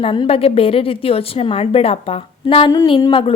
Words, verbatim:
ನನ್ನ ಬಗ್ಗೆ ಬೇರೆ ರೀತಿ ಯೋಚನೆ ಮಾಡಬೇಡಪ್ಪ. ನಾನು ನಿನ್ನ ಮಗಳು,